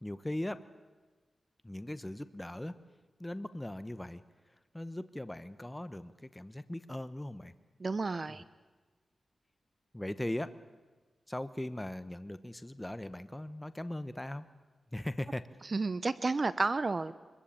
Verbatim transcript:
Nhiều khi á, những cái sự giúp đỡ á, nó đến bất ngờ như vậy, nó giúp cho bạn có được một cái cảm giác biết ơn, đúng hông bạn? Đúng rồi. Ừm. Vậy thì á, sau khi mà nhận được cái sự giúp đỡ này bạn có nói cảm ơn người ta hông? Chắc chắn là có rồi.